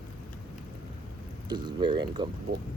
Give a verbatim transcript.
This is very uncomfortable.